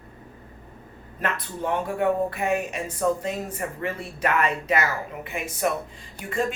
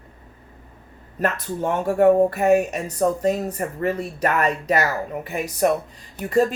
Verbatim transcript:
not too long ago, okay? And so things have really died down, okay? So you could be